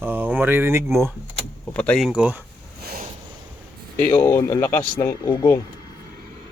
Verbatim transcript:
Uh, kung maririnig mo, papatayin ko. Eh, oo, ang lakas ng ugong.